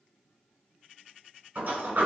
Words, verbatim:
(no speech)